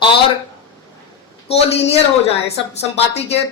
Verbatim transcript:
और कोलिनियर हो जाए, सब संपाती के